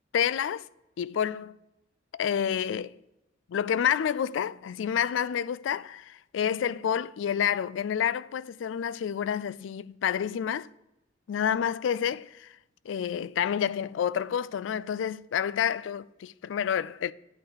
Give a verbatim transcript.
telas y polo. Eh, lo que más me gusta, así más, más me gusta, es el pol y el aro. En el aro puedes hacer unas figuras así padrísimas, nada más que ese eh, también ya tiene otro costo, ¿no? Entonces, ahorita yo dije primero el, el